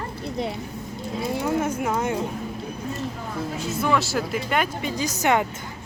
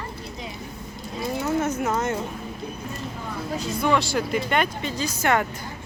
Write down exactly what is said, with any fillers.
Іде. Ну, не знаю. Зошити п'ять п'ятдесят.